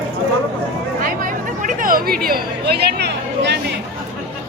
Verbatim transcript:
আমি মাঝে মধ্যে করি তো ভিডিও, ওই জন্য জানে।